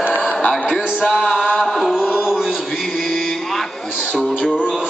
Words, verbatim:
I guess I will always be a soldier of